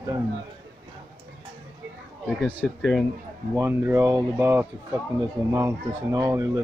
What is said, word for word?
Done. You can sit there and wander all about the fucking little mountains and all your little